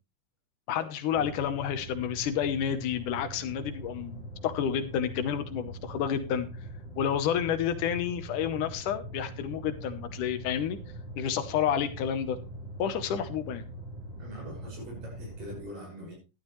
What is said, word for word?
محدش بيقول عليه كلام وحش لما بيسيب اي نادي، بالعكس النادي بيبقى مفتقده جدا، الجماهير بتبقى مفتقده جدا، ولو زار النادي ده تاني في اي منافسه بيحترموه جدا، ما تلاقي فاهمني، مش بيصفروا عليه الكلام ده. هو شخصيه محبوبه يعني. انا هروح اشوف الدحيح كده بيقول عنه ايه.